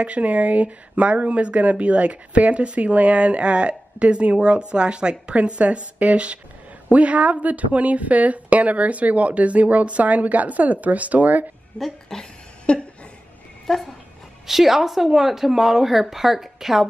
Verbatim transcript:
confectionery. My room is gonna be like Fantasyland at Disney World slash like princess-ish. We have the twenty-fifth anniversary Walt Disney World sign. We got this at a thrift store. Look. That's all. She also wanted to model her park cowboy